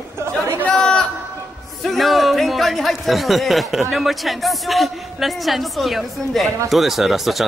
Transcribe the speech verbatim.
みんなすぐ転換に入っちゃうので、No more chance. Last chance. どうでしたラストチャンス？